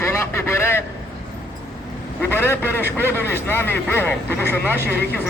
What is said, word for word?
Вона убере, убере перешкоду між нами і Богом, тому що наші гріхи